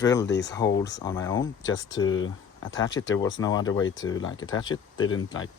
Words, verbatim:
drill these holes on my own just to attach it. There was no other way to like attach it. They didn't like